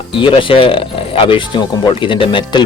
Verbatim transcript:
ഈ റഷ്യ അപേക്ഷിച്ച് നോക്കുമ്പോൾ ഇതിൻ്റെ മെറ്റൽ